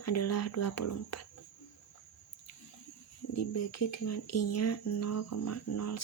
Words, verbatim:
adalah dua puluh empat. Dibagi dengan I-nya nol koma nol